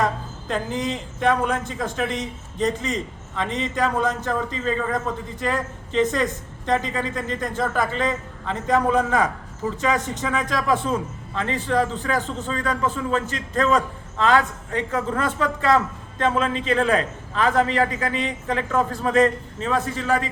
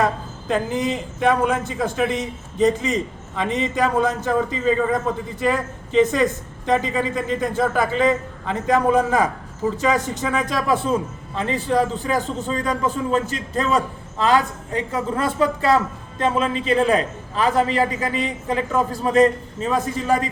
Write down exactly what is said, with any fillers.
त्यांनी त्या मुलांची कस्टडी घेतली आणि त्या मुलांच्यावरती वेगवेगळ्या पद्धतीचे केसेस त्या ठिकाणी त्यांनी त्यांच्यावर टाकले आणि त्या मुलांना पुढच्या शिक्षणाच्यापासून आणि दुसऱ्या सुखसुविधांपासून वंचित ठेवत आज एक घृणास्पद काम त्या मुलांनी केलेलं आहे। आज आम्ही या ठिकाणी कलेक्टर ऑफिसमध्ये निवासी जिल्हाधिकारी